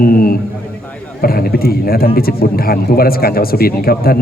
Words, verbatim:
ประธานในพิธีนะท่านพิจิตรบุญทันผู้ว่าราชการจังหวัดสุรินทร์ครับท่าน